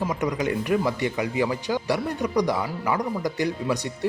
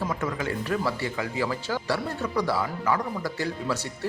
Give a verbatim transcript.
மற்றவர்கள் என்று மத்திய கல்வி அமைச்சர் தர்மேந்திர பிரதான் நாடாளுமன்றத்தில் விமர்சித்து